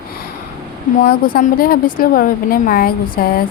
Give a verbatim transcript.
মই গুচাম বুলি ভাবিছিলোঁ বাৰু, ইপিনে মায়ে গুচাই আছে।